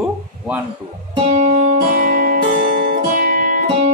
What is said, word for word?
one two